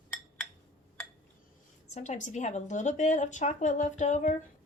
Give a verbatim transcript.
Sometimes if you have a little bit of chocolate left over,